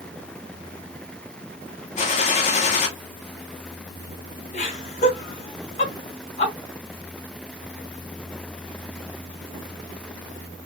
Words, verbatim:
(no speech)